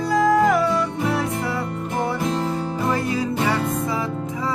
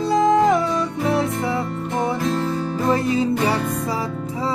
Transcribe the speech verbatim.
เลิกเลิกสักคนด้วยยืนหยัดศรัทธา